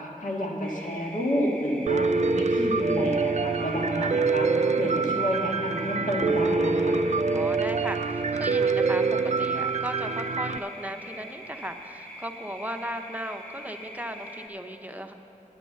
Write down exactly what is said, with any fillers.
ใครอยากจะแชร์รูปหรือว่าวิธีดูแลนะคะระวังหนักนะคะเพื่อจะช่วยแนะนำเพิ่มเติมได้นะคะอ๋อได้ค่ะคืออย่างนี้นะคะปกติอ่ะก็จะค่อยๆลดน้ำทีละนิดนะคะก็กลัวว่ารากเน่าก็เลยไม่กล้าลดทีเดียวเยอะๆค่ะ